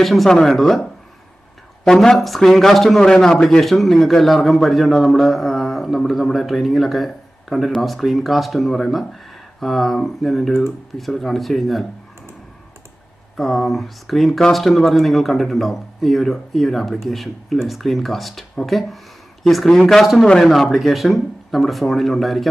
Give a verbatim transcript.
Applications ആണ് വേണ്ടത്. ഒന്ന് സ്ക്രീൻകാസ്റ്റ് എന്ന് പറയുന്ന ആപ്ലിക്കേഷൻ നിങ്ങൾക്ക് എല്ലാവർക്കും പരിചയമുണ്ടാകും. നമ്മുടെ നമ്മുടെ നമ്മുടെ ട്രെയിനിങ്ങിലൊക്കെ കണ്ടിട്ടുണ്ടാകും. സ്ക്രീൻകാസ്റ്റ് എന്ന് പറയുന്ന ഞാൻ എൻ്റെ ഒരു പിക്ചർ കാണിച്ചു കഴിഞ്ഞാൽ സ്ക്രീൻകാസ്റ്റ് എന്ന് പറഞ്ഞ് നിങ്ങൾ കണ്ടിട്ടുണ്ടാവും ഈ ഒരു ഈ ഒരു ആപ്ലിക്കേഷൻ അല്ലേ, സ്ക്രീൻകാസ്റ്റ്. ഓക്കെ, ഈ സ്ക്രീൻകാസ്റ്റ് എന്ന് പറയുന്ന ആപ്ലിക്കേഷൻ നമ്മുടെ ഫോണിൽ ഉണ്ടായിരിക്കും.